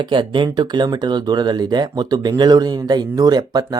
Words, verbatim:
ಹದಿನೆಂಟು ಕಿಲೋಮೀಟರ್ ದೂರದಲ್ಲಿದೆ ಮತ್ತು ಬೆಂಗಳೂರಿನಿಂದ ಇನ್ನೂರ ಎಪ್ಪತ್ನಾಲ್ಕು